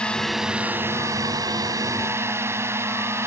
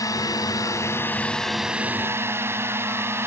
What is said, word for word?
(no speech)